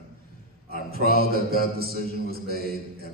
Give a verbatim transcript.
I'm proud that that decision was made, and